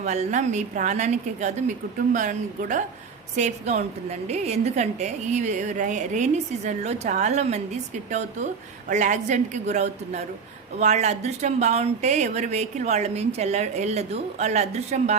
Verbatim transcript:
వలన మీ ప్రాణానికే కాదు మీ కుటుంబానికి కూడా సేఫ్గా ఉంటుందండి. ఎందుకంటే ఈ రైనీ సీజన్లో చాలామంది స్కిట్ అవుతూ వాళ్ళు యాక్సిడెంట్కి గురవుతున్నారు. వాళ్ళ అదృష్టం బాగుంటే ఎవరి వెహికల్ వాళ్ళ మీద వెళ్ళదు, వాళ్ళ అదృష్టం బా